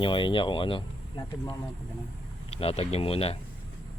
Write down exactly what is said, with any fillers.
nyo ngayon niya kung ano. Latag mo naman pag ano. Latag nyo muna.